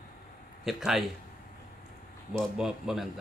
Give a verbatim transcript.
เห็ดไข่บ่บ่บ่แม่น